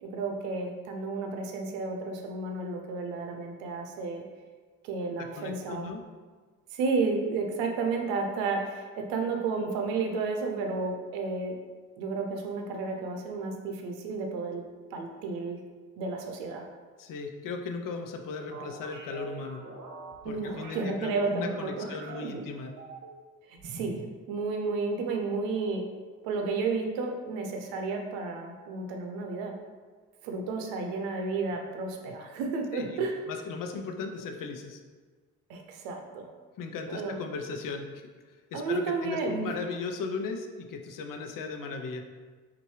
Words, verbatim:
Yo creo que estando en una presencia de otro ser humano es lo que verdaderamente hace que la La defensa. conexión, ¿no? Sí, exactamente, hasta estando con familia y todo eso, pero, eh, yo creo que es una carrera que va a ser más difícil de poder partir de la sociedad. Sí, creo que nunca vamos a poder reemplazar el calor humano, porque al No, fin de yo no cuentas creo es una tampoco. conexión muy íntima. Sí, muy, muy íntima y muy, por lo que yo he visto, necesaria para uno tener una vida frutosa, llena de vida, próspera. Sí, y más lo más importante es ser felices. Exacto. Me encantó esta Bueno, conversación. a mí Espero que tengas un también. maravilloso lunes y que tu semana sea de maravilla.